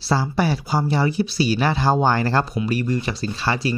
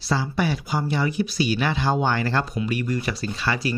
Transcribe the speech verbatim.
สามสิบแปดความยาวยี่สิบสี่หน้าเท้าวายนะครับผมรีวิวจากสินค้าจริง